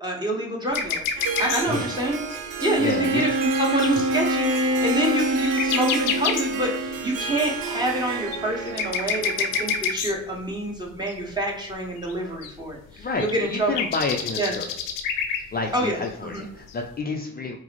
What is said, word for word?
an illegal drug dealer. I, I know what you're saying. Yeah, yeah, you can get it from someone who's sketchy, and then you can use it smoking in public, but you can't have it on your person in a way that they think that you're a means of manufacturing and delivery for it. Right. You'll get in trouble. You can buy it in a yeah. store. Like oh, in yeah. California. That it is really